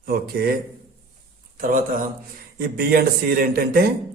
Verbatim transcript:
Okay. తర్వాత ఈ B and సిలు ఏంటంటే